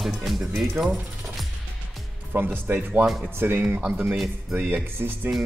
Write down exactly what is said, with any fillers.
in the vehicle. From the stage one, it's sitting underneath the existing